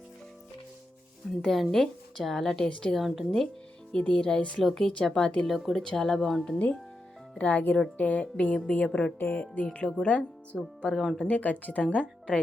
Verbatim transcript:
అంతే అండి, చాలా టేస్టీగా ఉంటుంది. ఇది రైస్లోకి చపాతీలో కూడా చాలా బాగుంటుంది. రాగి రొట్టె, బియ్య బియ్యపు రొట్టె దీంట్లో కూడా సూపర్గా ఉంటుంది. ఖచ్చితంగా ట్రై